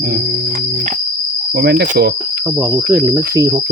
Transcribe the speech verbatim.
อืมโมเมนต์จักตัวเขาบอกมันขึ้นมันสี่หก